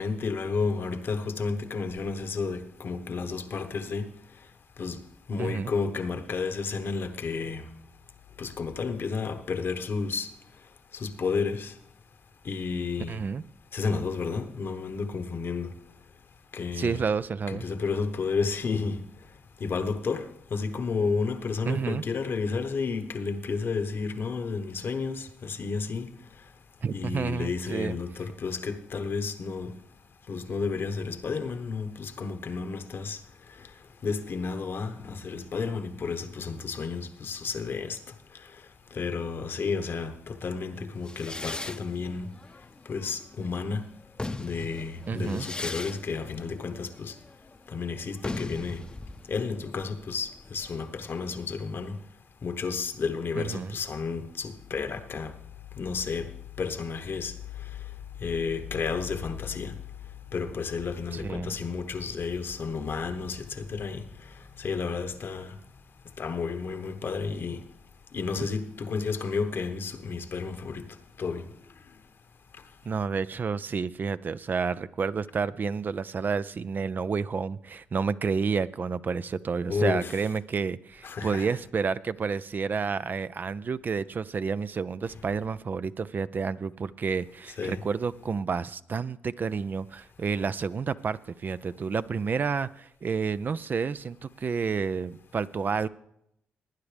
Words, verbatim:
Y luego, ahorita justamente que mencionas eso de como que las dos partes, sí, pues muy Ujú. como que marcada esa escena en la que, pues como tal, empieza a perder sus, sus poderes. Y Ujú. se hacen las dos, ¿verdad? No me ando confundiendo. Sí, Que, es la dos, es la que dos. empieza a perder sus poderes y, y va al doctor, así como una persona Ujú. cualquiera a revisarse y que le empieza a decir, no, de mis sueños, así, así. Y le Ujú. dice el Sí. doctor, pues que tal vez no, pues no deberías ser Spider-Man, no, pues como que no, no estás destinado a, a ser Spider-Man y por eso pues en tus sueños pues sucede esto. Pero sí, o sea, totalmente como que la parte también pues humana de, de los Ujú. superhéroes que a final de cuentas pues también existe, que viene él en su caso pues es una persona, es un ser humano. Muchos del universo Ujú. pues son super acá, no sé, personajes eh, creados de fantasía, pero pues él a final de Sí. cuentas y muchos de ellos son humanos y etcétera y sí, la verdad está, está muy muy muy padre y, y no sé si tú coincidas conmigo que es mi, mi Spider-Man favorito, Toby. No, de hecho, sí, fíjate, o sea, recuerdo estar viendo la sala de cine, el No Way Home, no me creía cuando apareció Toby, o sea, Uf, créeme que podía esperar que apareciera eh, Andrew, que de hecho sería mi segundo Spider-Man favorito, fíjate, Andrew, porque sí, recuerdo con bastante cariño eh, la segunda parte, fíjate tú, la primera, eh, no sé, siento que faltó algo